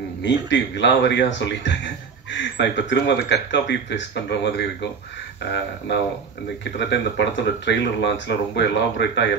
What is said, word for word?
நீட்டு விலாவரியாக சொல்லிட்டாங்க. நான் இப்போ திரும்ப அதை கட் காப்பி பேஸ்ட் பண்ணுற மாதிரி இருக்கும். நான் இந்த கிட்டத்தட்ட இந்த படத்தோட ட்ரெய்லர் லான்ச்சில் ரொம்ப எலாபரேட்டாக